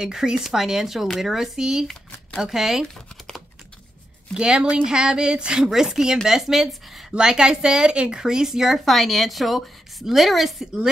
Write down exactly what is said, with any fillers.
increase financial literacy, okay? Gambling habits, risky investments. Like I said, increase your financial literacy.